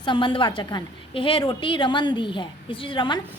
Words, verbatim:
ਸੰਬੰਧ ਵਾਚਕ ਹਨ। ਇਹ ਰੋਟੀ ਰਮਨ ਦੀ ਹੈ। ਇਸ ਵਿੱਚ ਰਮਨ